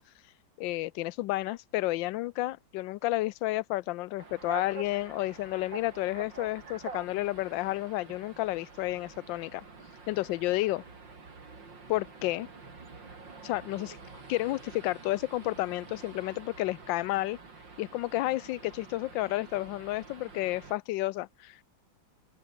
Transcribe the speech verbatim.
eh, tiene sus vainas, pero ella nunca, yo nunca la he visto a ella faltando el respeto a alguien o diciéndole, mira, tú eres esto, esto, sacándole las verdades a algo, o sea, yo nunca la he visto a ella en esa tónica. Entonces yo digo, ¿por qué? O sea, no sé si quieren justificar todo ese comportamiento simplemente porque les cae mal y es como que, ay, sí, qué chistoso que ahora le está pasando esto porque es fastidiosa.